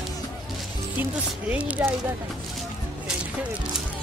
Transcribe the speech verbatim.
কিন্তু সেই জায়গাটা